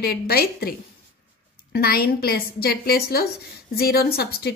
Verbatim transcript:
divided by three. nine plus z place లో zero ని substitute